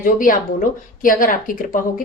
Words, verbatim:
जो भी आप बोलो कि अगर आपकी कृपा होगी